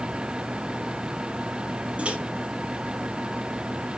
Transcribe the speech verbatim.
(no speech)